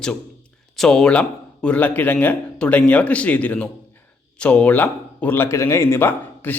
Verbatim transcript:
ചോളം, ഉരുളക്കിഴങ്ങ് തുടങ്ങിയവ കൃഷി ചെയ്തിരുന്നു. ചോളം, ഉരുളക്കിഴങ്ങ് എന്നിവ കൃഷി